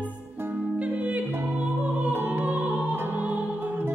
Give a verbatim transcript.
(no speech)